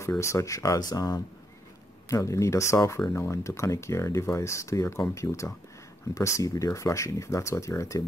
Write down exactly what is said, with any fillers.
software such as um, well, you need a software now and to connect your device to your computer and proceed with your flashing if that's what you're attempting.